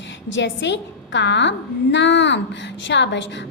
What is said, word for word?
जैसे काम, नाम। शाबाश।